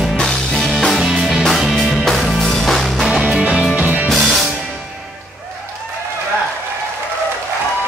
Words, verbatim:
(no speech)